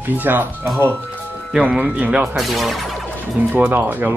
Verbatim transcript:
冰箱，然后因为我们饮料太多了，已经多到要。